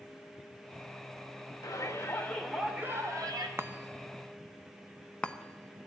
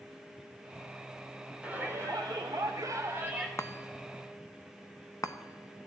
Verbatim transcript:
(no speech)